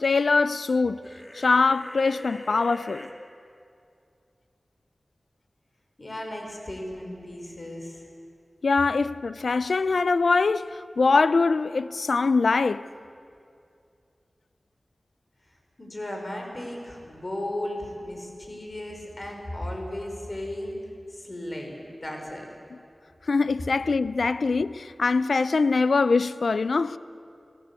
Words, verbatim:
Tailored suit, sharp, crisp, and powerful. Yeah, like statement pieces. Yeah, if fashion had a voice, what would it sound like? Dramatic, bold, mysterious, and always saying slay. That's it. Exactly, exactly. And fashion never whisper, you know.